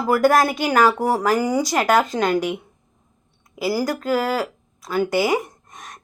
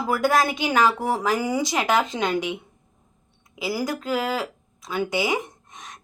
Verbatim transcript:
బుడ్డదానికి నాకు మంచి అట్రాక్షన్ అండి. ఎందుకు అంటే